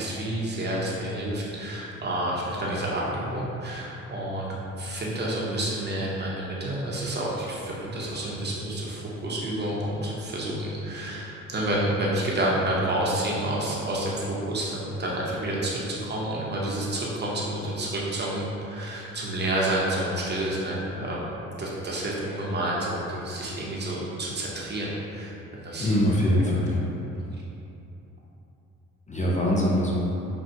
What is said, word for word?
wie sehr es mir hilft. Äh, ich möchte gar nicht sagen abgehoben. Und finde das so ein bisschen mehr in meiner Mitte. Das ist auch, ich verbinde das auch so ein bisschen mit so Fokusübung und versuchen, ne, wenn, wenn mich Gedanken dann rausziehen aus, aus dem Fokus, dann einfach wieder zurückzukommen und immer dieses Zurückkommen zum, zurück zum, zum Leersein, zum Stillsein. Äh, das, das hilft ungemein, sich irgendwie so zu zentrieren. Das mhm, auf jeden Fall. Ja, Wahnsinn. Also